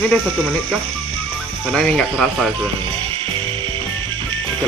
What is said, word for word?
Ini udah satu menit kah? Karena ini nggak terasa sebenarnya. Oke